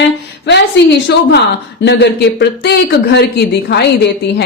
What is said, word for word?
वैसी ही शोभा नगर के प्रत्येक घर की दिखाई देती है।